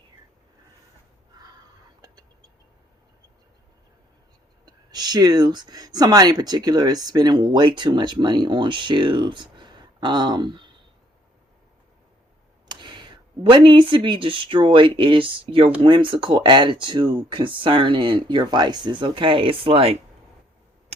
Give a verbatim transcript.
Shoes. Somebody in particular is spending way too much money on shoes. Um, what needs to be destroyed is your whimsical attitude concerning your vices, okay? It's like